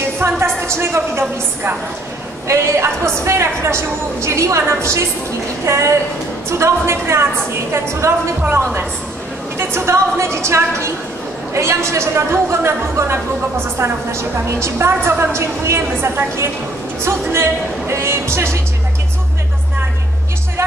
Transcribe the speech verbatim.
fantastycznego widowiska. Atmosfera, która się udzieliła nam wszystkim i te cudowne kreacje, i ten cudowny polonez, i te cudowne dzieciaki, ja myślę, że na długo, na długo, na długo pozostaną w naszej pamięci. Bardzo Wam dziękujemy za takie cudne przeżycie.